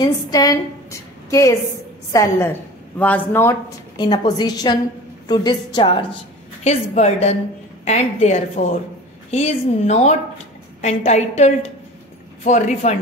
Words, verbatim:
instant case seller was not in a position to discharge his burden, and therefore he is not entitled for refund.